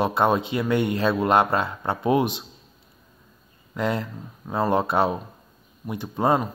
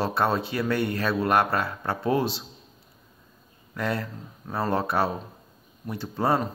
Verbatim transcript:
O local aqui é meio irregular para pouso, né? Não é um local muito plano.